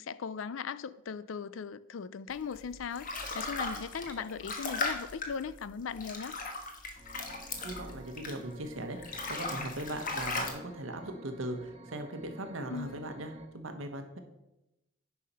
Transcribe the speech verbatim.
Sẽ cố gắng là áp dụng từ từ, thử thử từng cách một xem sao ấy. Nói chung là những cái cách mà bạn gợi ý cho mình rất là hữu ích luôn ấy. Cảm ơn bạn nhiều nhé. Hy vọng là những video mình chia sẻ đấy sẽ có thể hợp với bạn và bạn cũng có thể là áp dụng từ từ xem cái biện pháp nào nó hợp với bạn nhé. Chúc bạn may mắn.